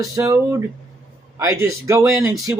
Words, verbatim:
episode, I just go in and see